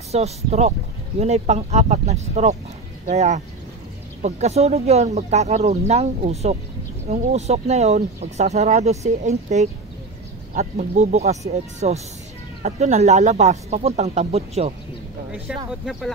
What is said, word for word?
So stroke, yun ay pang-apat na stroke. Kaya pagkasunog yun, magkakaroon ng usok. Yung usok na yun, magsasarado si intake at magbubukas si exhaust. At yun ang lalabas papuntang tambutso. Eh, shoutout nga pala